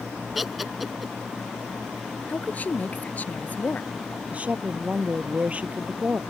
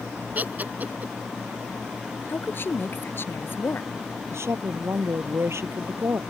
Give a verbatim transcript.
How could she make such nice work? The shepherd wondered where she could be going.